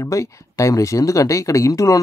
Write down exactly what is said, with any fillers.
By time ratio. ఎందుకంటే ఇక్కడ ఇంటూలో